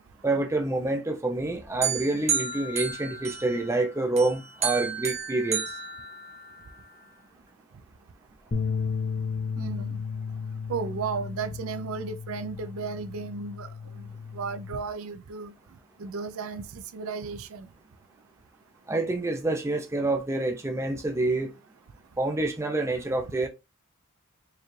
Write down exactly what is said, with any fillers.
pivotal moment for me. I'm really into ancient history like Rome or Greek periods. Hmm. Oh wow, that's in a whole different ball game. What draw you to, to those ancient civilization? I think it's the sheer scale of their achievements, the foundational nature of their